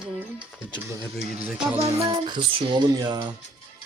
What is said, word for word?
Gıcıklık yapıyor gerizekalı ya. Kız şu oğlum ya.